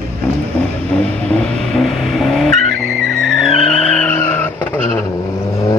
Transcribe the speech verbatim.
(no speech)